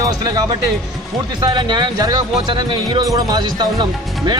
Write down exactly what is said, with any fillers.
వస్తున్నాయి కాబట్టి పూర్తి స్థాయిలో న్యాయం జరగకపోవచ్చని మేము ఈ రోజు కూడా ఆశిస్తా ఉన్నాం.